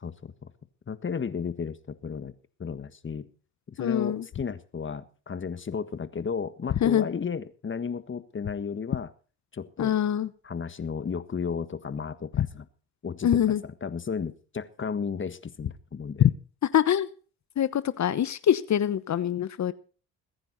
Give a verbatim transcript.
そうそうそうそう。テレビで出てる人はプロだ、プロだし、それを好きな人は完全な素人だけど、まあ、とはいえ何も通ってないよりは、ちょっと話の抑揚とか間とかさ、オチとかさ、多分そういうの若干みんな意識するんだと思うんだよね。そういうことか。意識してるのか、みんなそういう。